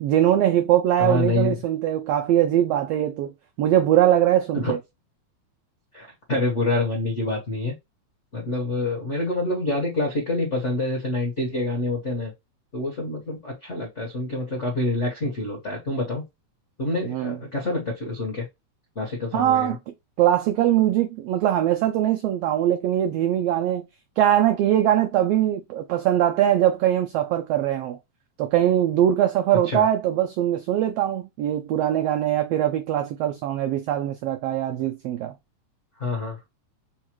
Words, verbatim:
जिन्होंने hip hop लाया हाँ उन्हीं को नहीं नहीं। सुनते, काफी अजीब बात है ये तो, मुझे बुरा लग रहा है सुन के। अरे बुरा मानने की बात नहीं है। मतलब अ, मेरे को मतलब ज्यादा क्लासिकल ही पसंद है, जैसे नाइन्टीज के गाने होते हैं ना, तो वो सब मतलब अच्छा लगता है सुन के, मतलब काफी रिलैक्सिंग फील होता है। तुम बताओ, तुमने हम्म। अ, कैसा लगता है फिर सुन के क्लासिकल सॉन्ग हाँ, वगैरह? क्लासिकल म्यूजिक मतलब हमेशा तो नहीं सुनता हूँ, लेकिन ये धीमी गाने, क्या है ना कि ये गाने तभी प- पसंद आते हैं जब कहीं हम सफर कर रहे हो, तो कहीं दूर का सफर अच्छा। होता है तो बस सुन सुन लेता हूँ ये पुराने गाने, या फिर अभी क्लासिकल सॉन्ग है विशाल मिश्रा का या अरिजीत सिंह का। हाँ हाँ।